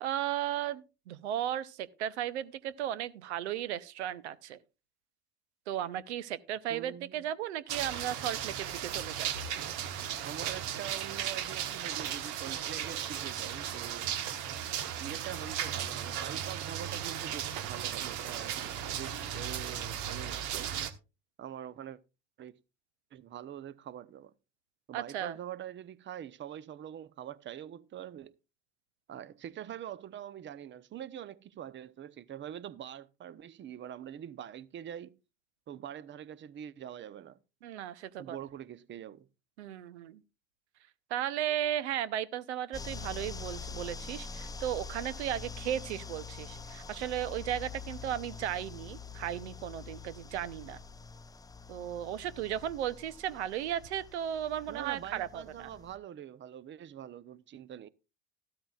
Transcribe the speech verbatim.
আহ ধর সেক্টর ফাইভের দিকে তো অনেক ভালোই রেস্টুরেন্ট আছে। তো আমরা কি সেক্টর ফাইভের দিকে যাব নাকি আমরা সল্ট লেকের দিকে চলে যাব? আমার একটা অন্য আইডিয়া ছিল যে যদি সল্টলেকের দিকে যাই তো ইয়েটা হইতে ভালো হবে, পাইপাক ধাবাটা কিন্তু বেশ ভালো হবে। আর বেশ এ, মানে আমার ওখানে বেশ বেশ ভালো ওদের খাবার দাবার। তো আচ্ছা। বাইপাস ধাবাটায় যদি খাই সবাই সব রকম খাবার ট্রাইও করতে পারবে। আর সেক্টর ফাইভে অতটাও আমি জানি না, শুনেছি অনেক কিছু আছে, তবে সেক্টর ফাইভে তো বার ফার বেশি। এবার আমরা যদি বাইকে যাই তো বারের ধারে কাছে দিয়ে যাওয়া যাবে না, না সে তো খুব বড় বটে। করে কেস খেয়ে যাবো। হুম হুম। তাহলে হ্যাঁ, বাইপাস ধাবাটা তুই ভালোই বল বলেছিস। তো ওখানে তুই আগে খেয়েছিস বলছিস। আসলে ওই জায়গাটা কিন্তু আমি যাইনি, খাইনি কোনোদিন, কাজে জানি না। তো অবশ্য তুই যখন বলছিস যে ভালোই আছে, তো আমার মনে না না, হয় খারাপ বাইপাস হবে না। ধাবা ভালো রে, ভালো, বেশ ভালো, তোর চিন্তা নেই।